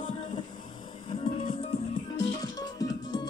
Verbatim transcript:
(no speech)